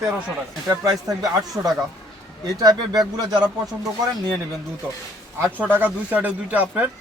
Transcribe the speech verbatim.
তেরোশো টাকা, এটা প্রাইস থাকবে আটশো টাকা। এই টাইপের ব্যাগগুলো যারা পছন্দ করেন নিয়ে নেবেন দ্রুত। আটশো টাকা দুই সাইডে দুইটা আপনার